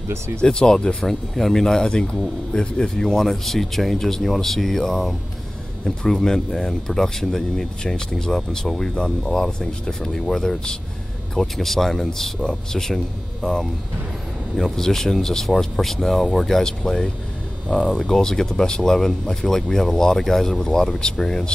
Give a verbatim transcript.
this season? It's all different. I mean, I, I think if, if you want to see changes and you want to see um, improvement and production, that you need to change things up. And so we've done a lot of things differently, whether it's coaching assignments, uh, position, um, you know, positions as far as personnel, where guys play. Uh, the goal is to get the best eleven. I feel like we have a lot of guys with a lot of experience.